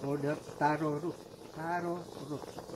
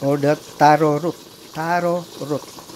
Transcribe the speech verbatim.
Oder Taro Root. Taro Root.